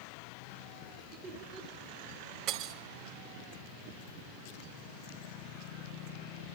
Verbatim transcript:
(no speech)